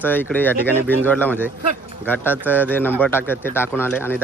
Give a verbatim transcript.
इकडे या ठिकाणी बिनजोडला म्हणजे घाटात जे नंबर टाकतात ते टाकून आले आणि